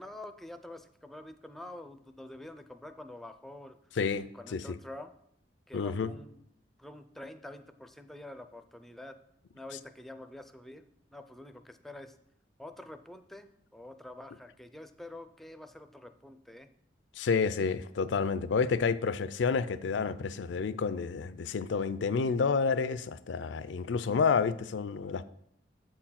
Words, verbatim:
no, que ya otra vez hay que comprar Bitcoin, no, lo debieron de comprar cuando bajó, Sí, cuando sí, entró sí. Trump, que bajó Ujú. un, creo un treinta, veinte por ciento ya era la oportunidad. No, ahorita que ya volvió a subir, no, pues lo único que espera es otro repunte o otra baja, que yo espero que va a ser otro repunte, ¿eh? Sí, sí, totalmente. Porque viste que hay proyecciones que te dan precios de Bitcoin de, de ciento veinte mil dólares hasta incluso más, ¿viste? Son las